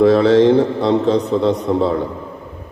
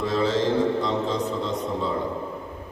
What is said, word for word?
दयाळेन आमकां सदांच सांबाळ.